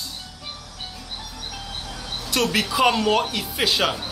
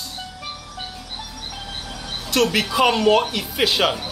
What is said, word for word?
to become more efficient.